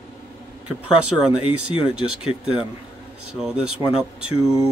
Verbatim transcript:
compressor on the A C unit just kicked in. So this went up to